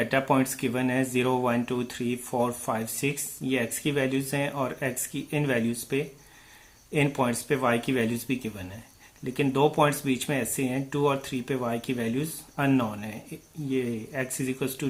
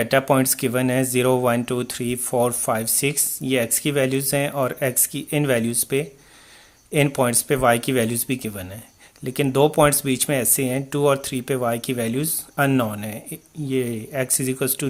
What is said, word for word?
Data points given है zero one two three four five six, ये x की values हैं और x की इन वैल्यूज़ पे इन पॉइंट्स पे y की वैल्यूज़ भी गिवन है। लेकिन दो पॉइंट्स बीच में ऐसे हैं, टू और थ्री पे y की वैल्यूज़ अननोन है। ये x इज इक्वल्स टू